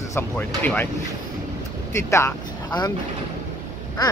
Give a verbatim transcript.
at some point. Anyway, did that. Um,